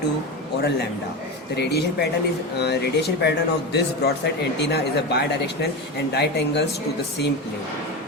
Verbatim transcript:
to or a lambda. The radiation pattern is uh, radiation pattern of this broadside antenna is a bidirectional and right angles to the same plane.